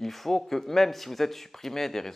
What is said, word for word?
il faut que même si vous êtes supprimé des réseaux